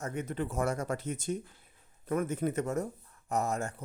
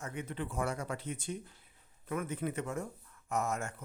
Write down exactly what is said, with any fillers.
আগে দুটো ঘর আঁকা পাঠিয়েছি, তোমরা দেখে নিতে পারো। আর এখন